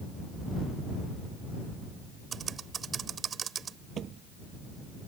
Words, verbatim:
(no speech)